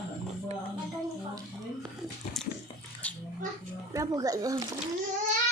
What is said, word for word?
Berapa gak?